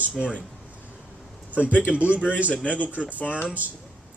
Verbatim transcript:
this morning. From picking blueberries at Nettlecrook Farms